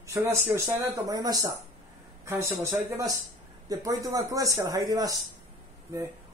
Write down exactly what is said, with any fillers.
人助けをしたいなと思いました。感謝もされてます。でポイントがくがつから入ります、ね、